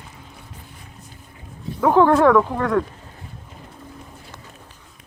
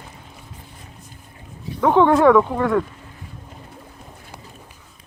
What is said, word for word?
놓고 계세요, 놓고 계세요.